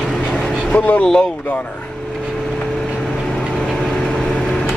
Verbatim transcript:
Put a little load on her.